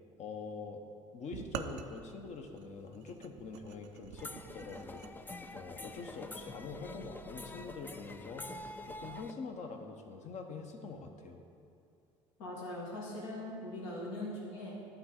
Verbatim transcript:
어, 무의식적으로 그런 친구들을 저는 안 좋게 보는 경향이 좀 있었거든요. 어, 어쩔 수 없이 아무 활동도 안 하는 친구들을 보면서 조금 한심하다라고 저는 생각을 했었던 것 같아요. 맞아요. 사실은 우리가 은연중에